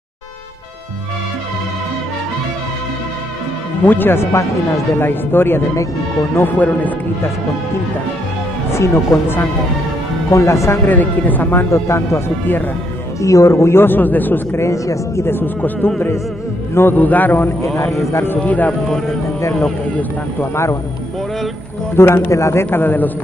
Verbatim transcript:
Muchas páginas de la historia de México no fueron escritas con tinta, sino con sangre, con la sangre de quienes, amando tanto a su tierra y orgullosos de sus creencias y de sus costumbres, no dudaron en arriesgar su vida por defender lo que ellos tanto amaron. Durante la década de los